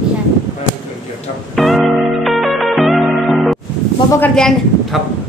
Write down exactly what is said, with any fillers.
Bapak kerjaan. Bapak kerjaan. Tap.